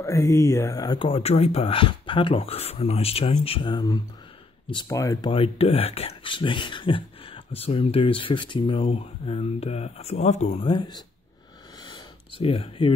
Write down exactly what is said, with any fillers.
A, uh, I got a Draper padlock for a nice change, um, inspired by Dirk actually. I saw him do his fifty mil and uh, I thought I've got one of those. So yeah, here